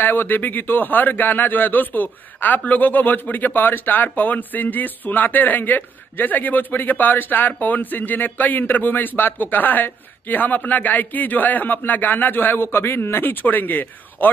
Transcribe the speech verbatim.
है वो देवी गीतों, हर गाना जो है दोस्तों आप लोगों को भोजपुरी के पावर स्टार पवन सिंह जी सुनाते रहेंगे। जैसा कि भोजपुरी के पावर स्टार पवन सिंह जी ने कई इंटरव्यू में इस बात को कहा है कि हम अपना गायकी जो है, हम अपना गाना जो है वो कभी नहीं छोड़ेंगे। और